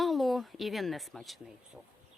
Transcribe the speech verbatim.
мало і він не смачний.